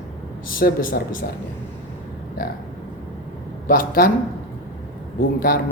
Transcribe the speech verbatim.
sebesar-besarnya. Ya. Bahkan Bung Karno